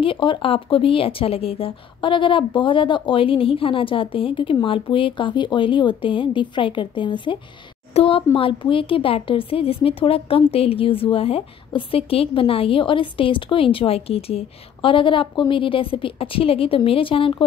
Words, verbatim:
और आपको भी ये अच्छा लगेगा। और अगर आप बहुत ज़्यादा ऑयली नहीं खाना चाहते हैं, क्योंकि मालपुए काफ़ी ऑयली होते हैं, डीप फ्राई करते हैं उसे, तो आप मालपुए के बैटर से, जिसमें थोड़ा कम तेल यूज़ हुआ है, उससे केक बनाइए और इस टेस्ट को एंजॉय कीजिए। और अगर आपको मेरी रेसिपी अच्छी लगी तो मेरे चैनल को